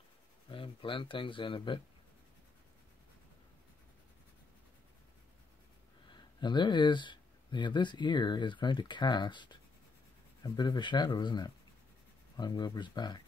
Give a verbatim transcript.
and blend things in a bit. And there is, you know, this ear is going to cast a bit of a shadow, isn't it, on Wilbur's back.